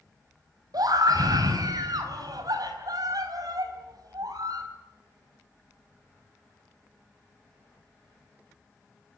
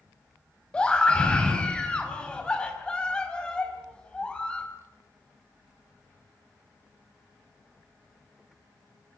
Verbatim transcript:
(no speech)